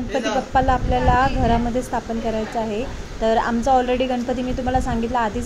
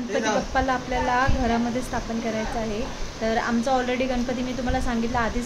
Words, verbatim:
गणपती बाप्पाला आपल्याला घरामध्ये स्थापन करायचं आहे. तर आमचा ऑलरेडी गणपती मी तुम्हाला सांगितलं आधीच